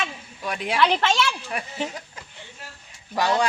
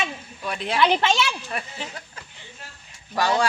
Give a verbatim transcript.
Oh dia. Kali payan. Bawa.